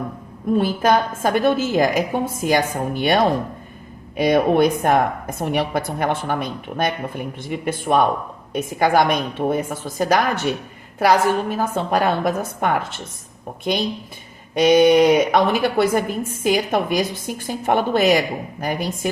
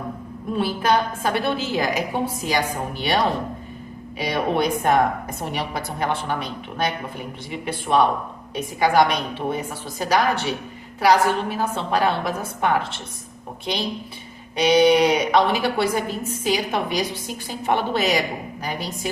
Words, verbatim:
muita sabedoria. É como se essa união, é, ou essa, essa união que pode ser um relacionamento, né, como eu falei, inclusive pessoal, esse casamento ou essa sociedade, traz iluminação para ambas as partes, ok? É, a única coisa é vencer, talvez, o cinco sempre fala do ego, né, vencer